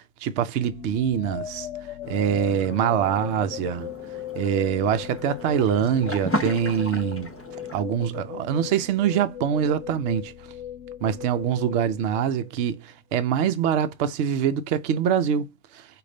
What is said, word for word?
tipo a Filipinas, é, Malásia, é, eu acho que até a Tailândia tem alguns, eu não sei se no Japão exatamente, mas tem alguns lugares na Ásia que é mais barato para se viver do que aqui no Brasil.